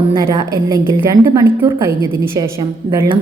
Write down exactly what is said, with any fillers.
ഒന്നര അല്ലെങ്കിൽ രണ്ട് മണിക്കൂർ കഴിഞ്ഞതിന് ശേഷം വെള്ളം